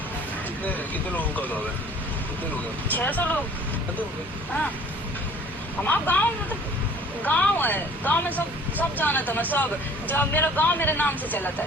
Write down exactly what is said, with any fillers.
कितने कितने लोगों का गाँव है? कितने लोग हैं? छह सौ लोग। हाँ, हमारा गाँव मतलब गाँव है, गाँव में सब सब जानता है, मैं सब जब मेरा गाँव मेरे नाम से चला था।